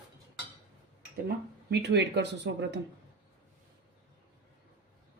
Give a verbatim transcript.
તેમાં મીઠું એડ કરશું સૌપ્રથમ.